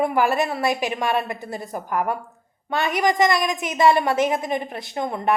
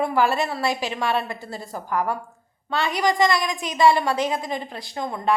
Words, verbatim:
വളരെ നന്നായി പെരുമാറാൻ പറ്റുന്നൊരു സ്വഭാവം. മാഹി മച്ചാൻ അങ്ങനെ ചെയ്താലും അദ്ദേഹത്തിന് ഒരു പ്രശ്നവും ഉണ്ടായി